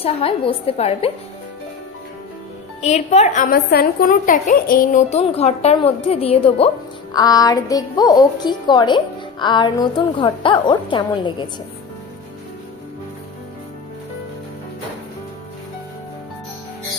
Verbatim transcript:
ইচ্ছা হয় বসতে পারবে। এরপর আমার সানকুনুরটাকে এই নতুন ঘরটার মধ্যে দিয়ে দেবো আর দেখবো ও কি করে আর নতুন ঘরটা ওর কেমন লেগেছে।